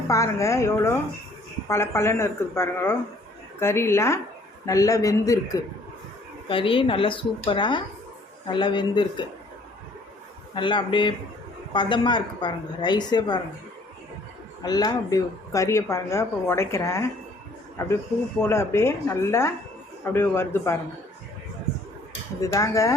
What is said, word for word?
பாருங்கள் எவ்வளோ பல பலன்னு இருக்குது பாருங்கள். கறியெலாம் நல்லா வெந்திருக்கு. கறி நல்லா சூப்பராக நல்லா வெந்திருக்கு. நல்லா அப்படியே பதமாக இருக்குது பாருங்கள். ரைஸே பாருங்கள் நல்லா அப்படியே கறியை பாருங்கள். இப்போ உடைக்கிறேன். அப்படியே பூ போல் அப்படியே நல்லா அப்படியே வருது பாருங்கள். இதுதாங்க